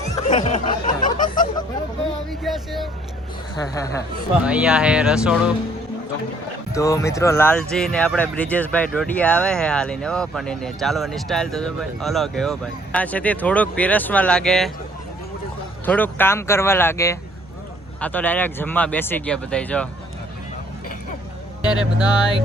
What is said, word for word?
અહીંયા હે રસોડું. તો મિત્રો લાલજી ને આપણે બ્રિજેશભાઈ ડોડિયા આવે છે હાલીને હો, પણ એને ચાલવાની સ્ટાઇલ તો ભાઈ અલગ હે હો ભાઈ. આ છે તે થોડુંક પીરસવા લાગે, થોડુંક કામ કરવા લાગે. આ તો ડાયરેક્ટ જમવા બેસી ગયા બધા. જો અત્યારે બધા